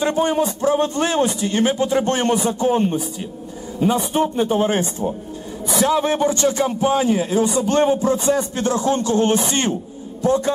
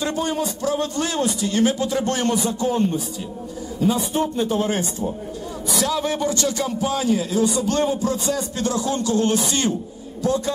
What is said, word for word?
потребуємо справедливості і ми потребуємо законності. Наступне, товариство. Ця виборча кампанія і особливо процес підрахунку голосів показує,